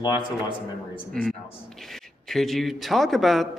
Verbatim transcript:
Lots and lots of memories in this mm. house. Could you talk about